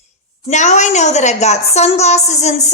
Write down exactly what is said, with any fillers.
Now I know that I've got sunglasses inside.